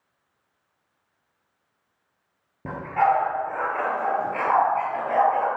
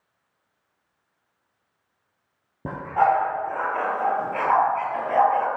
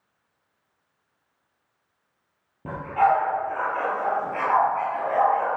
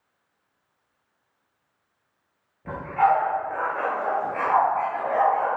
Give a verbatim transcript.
(no speech)